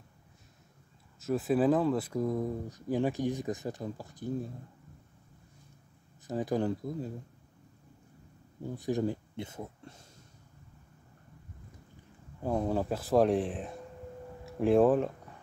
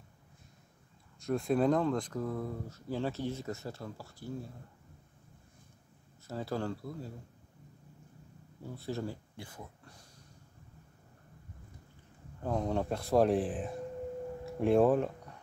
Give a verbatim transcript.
Je le fais maintenant parce que il y en a qui disent que ça va être un parking. Ça m'étonne un peu, mais bon. On ne sait jamais, des fois. Alors, on aperçoit les, les halls.